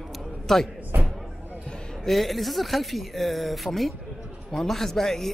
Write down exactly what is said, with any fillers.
طيب آه الازاز الخلفي آه فاميه، وهنلاحظ بقى ايه